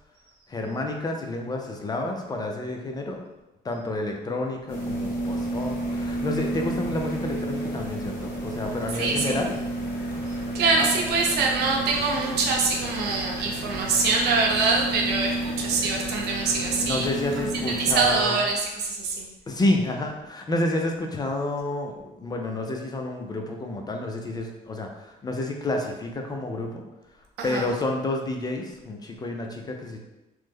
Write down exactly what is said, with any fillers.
germánicas y lenguas eslavas para ese género, tanto electrónica como post-punk. No sé, ¿te gusta la música electrónica también, cierto? O sea, pero a nivel sí, general. Sí. Claro, sí puede ser, no tengo mucha así como información, la verdad, pero escucho así bastante música así, no sé si has escuchado... sintetizadores y cosas así. Sí, ajá. No sé si has escuchado, bueno, no sé si son un grupo como tal, no sé si, es, o sea, no sé si clasifica como grupo, pero ajá, son dos D Js, un chico y una chica que se